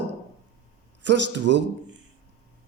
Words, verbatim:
First of all,